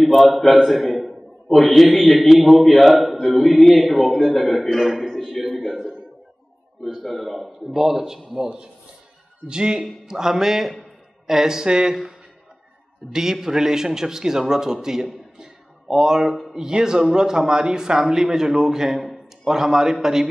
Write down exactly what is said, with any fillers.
बात कर सकें और ये भी यकीन हो कि यार जरूरी नहीं है कि वो अपने तक रखेगा, वो किसी शेयर भी कर सके। तो इसका जरा बहुत अच्छा बहुत अच्छा जी। हमें ऐसे डीप रिलेशनशिप्स की ज़रूरत होती है और ये ज़रूरत हमारी फैमिली में जो लोग हैं और हमारे करीबी